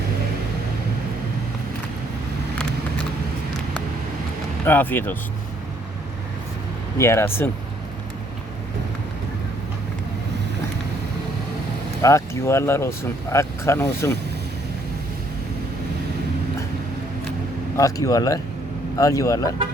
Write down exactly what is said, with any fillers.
Afiyet olsun. Yarasın. Ak yuvarlar olsun, ak kan olsun. Ak yuvarlar, al yuvarlar.